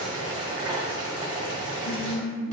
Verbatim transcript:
Mhm.